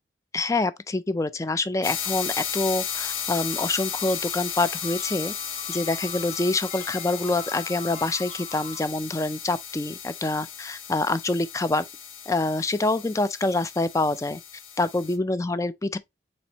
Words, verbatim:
হ্যাঁ, আপনি ঠিকই বলেছেন। আসলে এখন এত আম অসংখ্য দোকানপাট হয়েছে যে দেখা গেল যেই সকল খাবারগুলো আ আগে আমরা বাসায় খেতাম যেমন ধরেন চাপটি একটা আ আঞ্চলিক খাবার। আ সেটাও কিন্তু আজকাল রাস্তায় পাওয়া যায়। তারপর বিভিন্ন ধরনের পিঠা